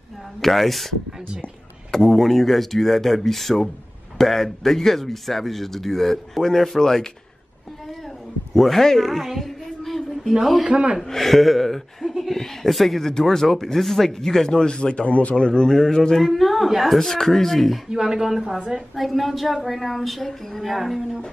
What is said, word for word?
Yeah. Guys, I'm checking. Will one of you guys do that? That'd be so bad. That you guys would be savages to do that. Go in there for like. Hello. Well, hey. Hi. You guys might have no, come on. It's like if the door's open. This is like, you guys know this is like the most haunted room here or something? I know. Yeah. That's crazy. Like, you want to go in the closet? Like, no joke. Right now I'm shaking and yeah. I don't even know.